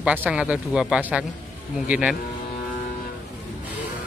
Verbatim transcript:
pasang atau dua pasang kemungkinan.